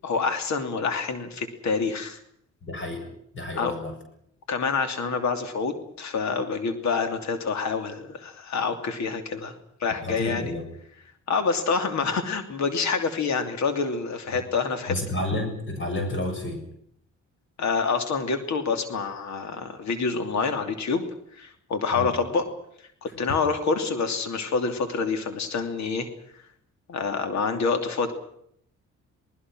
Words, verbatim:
هو احسن ملحن في التاريخ. دي حقيقة، دي حقيقة أو والله. كمان عشان انا بعزف عود فبجيب بقى نوتات واحاول اعك فيها كده رايح جاي خطير يعني. بجد. اه بس طبعا ما ما بجيش حاجه فيه يعني، الراجل في حته وانا في بس حته. اتعلمت اتعلمت العود فين؟ آه اصلا جبته بسمع آه فيديوز اونلاين على اليوتيوب وبحاول اه. اطبق. كنت ناوي اروح كورس بس مش فاضي الفتره دي، فمستني ايه آه، ابقى عندي وقت فاضي.